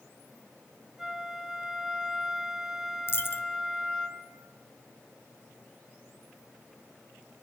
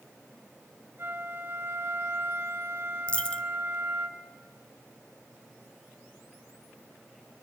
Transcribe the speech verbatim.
(no speech)